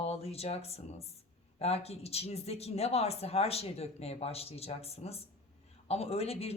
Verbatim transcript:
ağlayacaksınız. Belki içinizdeki ne varsa her şeyi dökmeye başlayacaksınız. Ama öyle bir